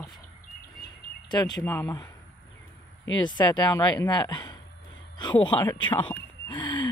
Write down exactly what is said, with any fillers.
Don't you, Mama? You just sat down right in that water trough.